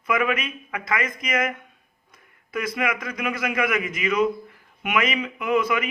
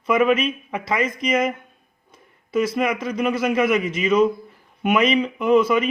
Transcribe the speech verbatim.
फरवरी अट्ठाईस की है तो इसमें अतिरिक्त दिनों की संख्या हो जाएगी जीरो। मई में ओ सॉरी